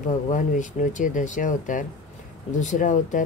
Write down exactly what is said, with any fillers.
भगवान विष्णूचे दशावतार. दुसरा अवतार